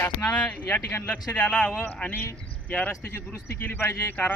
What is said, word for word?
शासनानं या ठिकाणी लक्ष द्यायला हवं आणि या रस्त्याची दुरुस्ती केली पाहिजे. कारण